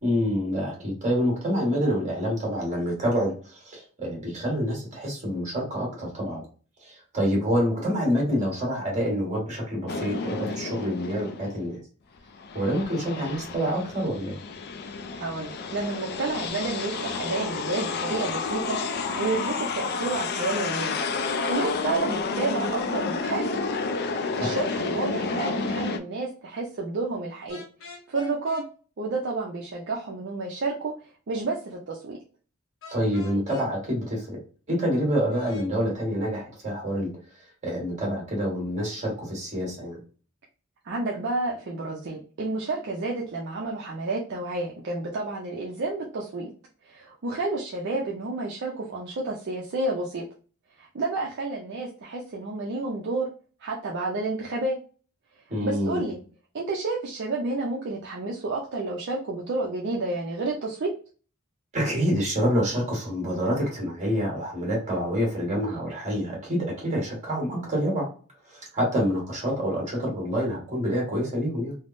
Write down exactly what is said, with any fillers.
إمم، لأ أكيد. طيب المجتمع المدني والإعلام طبعًا لمّا يتابعوا آآ بيخلّوا الناس تحس بالمشاركة أكتر طبعًا. طيب هو المجتمع المدني لو شرح أداء النواب بشكل بسيط ووضح الشغل النيابي في حياة الناس، هو ده ممكن يشجع الناس تتابع أكتر والّا إيه؟ هاقول لك، لمّا المجتمع المدني يشرح أداء الولاد بطريقة بسيطة ويوضحوا تأثيره على الحياة اليومية، الناس فعلًا بتتابع أكتر وتتأثر. صح. الشغل النيابي بقى بيخلي الناس تحس بدورهم الحقيقي في الرقابة، وده طبعا بيشجعهم إن هم يشاركوا مش بس في التصويت. طيب المتابعة أكيد بتفرق. إيه تجربة بقى من دولة تانية نجحت فيها حوار ال آآ المتابعة كده والناس شاركوا في السياسة يعني؟ عندك بقى في البرازيل المشاركة زادت لما عملوا حملات توعية جنب طبعا الإلزام بالتصويت، وخلوا الشباب إن هم يشاركوا في أنشطة سياسية بسيطة. ده بقى خلى الناس تحس إن هم ليهم دور حتى بعد الانتخابات. بس إمم. قولي، انت شايف الشباب هنا ممكن يتحمسوا أكتر لو شاركوا بطرق جديدة يعني غير التصويت؟ أكيد الشباب لو شاركوا في مبادرات اجتماعية أو حملات توعوية في الجامعة أو الحي أكيد أكيد هيشجعهم أكتر يابا. حتى المناقشات أو الأنشطة الأونلاين هتكون بداية كويسة ليهم يعني.